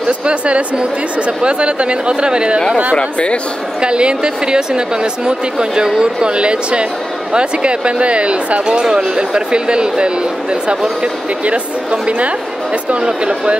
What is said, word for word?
Entonces puedes hacer smoothies, o sea, puedes darle también otra variedad. Claro, frappés. Caliente, frío, sino con smoothie, con yogur, con leche. Ahora sí que depende del sabor o el, el perfil del, del, del sabor que, que quieras combinar, es con lo que lo puedes